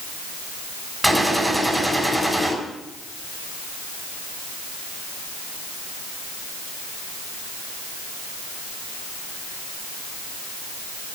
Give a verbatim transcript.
(no speech)